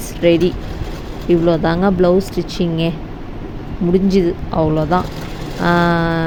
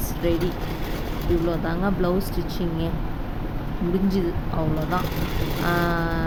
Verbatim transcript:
Ready. இவ்வளோ தாங்க blouse ஸ்டிச்சிங்கே முடிஞ்சுது. அவ்வளோதான்.